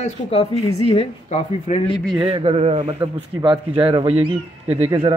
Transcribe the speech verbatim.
इसको काफ़ी इजी है, काफ़ी फ्रेंडली भी है अगर मतलब उसकी बात की जाए रवैये की। ये देखें ज़रा,